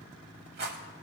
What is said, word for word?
(no speech)